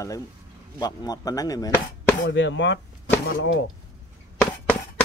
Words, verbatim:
lấy bọc ngọt phần nắng này mến môi về mót mót là ô